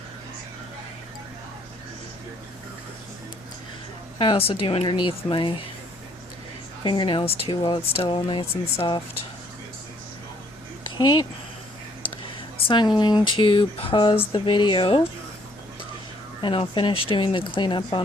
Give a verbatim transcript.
I also do underneath my fingernails too while it's still all nice and soft. Okay, so I'm going to pause the video and I'll finish doing the cleanup on